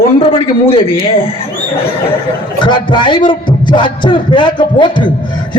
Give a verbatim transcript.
ஒன்றரை மணிக்கு மூதேவி டிரைவர் அச்சு பேக்க போட்டு